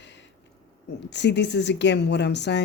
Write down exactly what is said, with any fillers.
See, this is again what I'm saying.